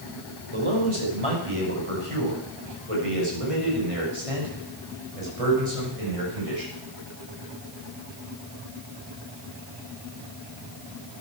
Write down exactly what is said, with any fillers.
The loans it might be able to procure would be as limited in their extent as burdensome in their condition.